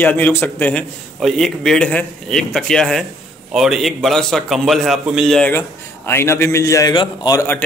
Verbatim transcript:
आदमी रुक सकते हैं। और एक बेड है, एक तकिया है और एक बड़ा सा कंबल है, आपको मिल जाएगा। आईना भी मिल जाएगा और